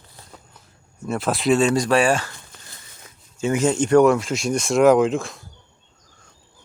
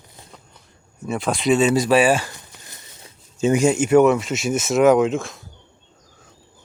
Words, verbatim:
Yine fasulyelerimiz bayağı. Deminki ipe koymuştuk. Şimdi sıraya koyduk.